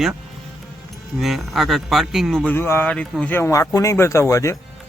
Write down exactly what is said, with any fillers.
ને આ કાંઈક પાર્કિંગનું બધું આ રીતનું છે. હું આખું નહીં બતાવું આજે,